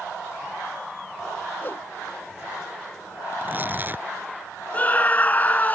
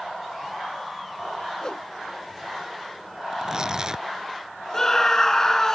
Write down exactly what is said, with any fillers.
(no speech)